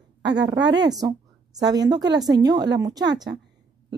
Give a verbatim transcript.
agarrar eso, sabiendo que la señora, la muchacha,